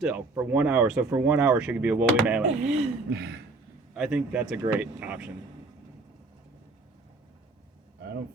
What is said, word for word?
still for one hour. So for one hour, she could be a woolly mammoth. I think that's a great option. I don't